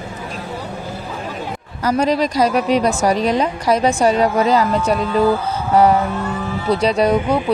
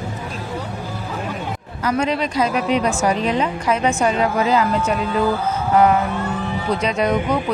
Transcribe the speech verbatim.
आमर ए खाइबा पीवा सरीगला खाइबा सरला आम चलू पूजा जगह को।